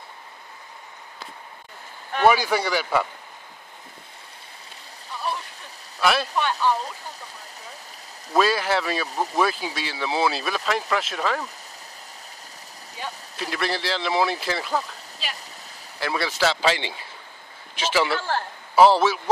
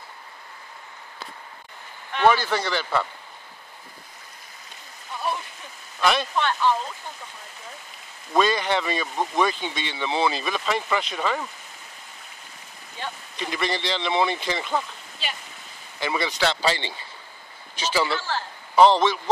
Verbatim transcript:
Um, what do you think of that pup? Old. Eh? Quite old. We're having a working bee in the morning. With a paintbrush at home? Yep. Can you bring it down in the morning, ten o'clock? Yep. And we're going to start painting. Just what on the. Colour? Oh, we.